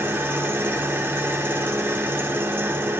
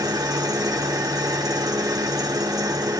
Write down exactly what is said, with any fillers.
(no speech)